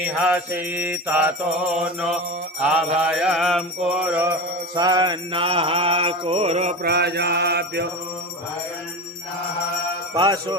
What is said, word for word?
हसितातो no अभयं कुरु सन्नः कुरु प्रजाभ्यो पशु